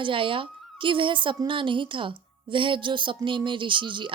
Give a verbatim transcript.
आया कि वह सपना नहीं था, वह जो सपने में ऋषि जी